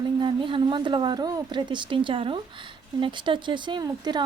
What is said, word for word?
లింగాన్ని హనుమంతుల వారు ప్రతిష్ఠించారు. నెక్స్ట్ వచ్చేసి ముక్తిరా